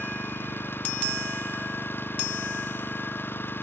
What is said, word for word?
(no speech)